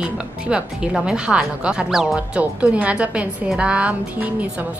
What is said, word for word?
แบบที่แบบเทสเราไม่ผ่านแล้วก็คัดลอสจบตัวนี้จะเป็นเซรั่มที่มีส่วนผ